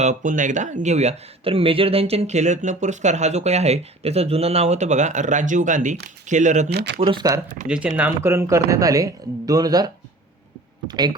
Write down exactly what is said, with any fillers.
पुन्हा एकदा घेऊया. तर मेजर ध्यानचंद खेलरत्न पुरस्कार हा जो काही आहे त्याचं जुनं नाव होतं बघा राजीव गांधी खेलरत्न पुरस्कार, ज्याचे नामकरण करण्यात आले दोन हजार एक